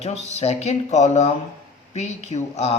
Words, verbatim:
जो second column P Q R